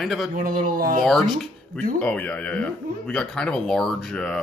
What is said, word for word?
kind of a you want a little uh, large. We, oh yeah, yeah, yeah. Mm-hmm. We got kind of a large. Uh,